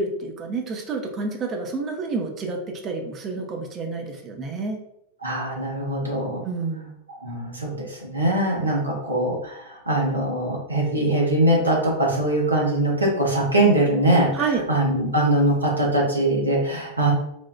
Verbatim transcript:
っていうかね、年取ると感じ方がそんな風にも違ってきたりもするのかもしれないですよね。ああ、なるほど。うん。うん、そうですね。なんかこう、あの、ヘビヘビメタとかそういう感じの結構叫んでるね、はい。あの、バンドの方たちで、あ